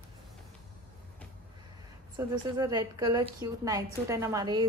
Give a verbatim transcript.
So this is a red color cute night suit and हमारे